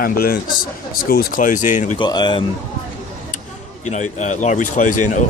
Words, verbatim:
ambulance, schools closing, we've got um, you know uh, libraries closing, all,